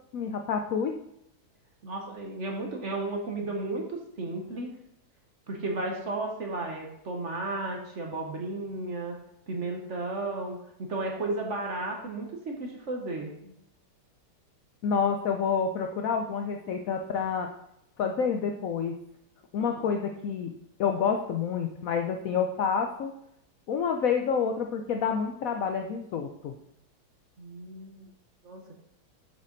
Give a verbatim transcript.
Ratatouille. Nossa, é, muito, é uma comida muito simples, porque vai só, sei lá, é tomate, abobrinha, pimentão. Então é coisa barata e muito simples de fazer. Nossa, eu vou procurar alguma receita para fazer depois. Uma coisa que eu gosto muito, mas assim, eu faço uma vez ou outra porque dá muito trabalho, é risoto. Hum, Nossa.